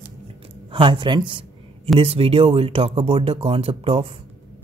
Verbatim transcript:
Hi friends, in this video we'll talk about the concept of